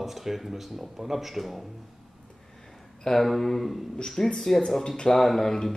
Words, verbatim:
auftreten müssen, auch bei Abstimmungen. Ähm, spielst du jetzt auf die klaren Namen, die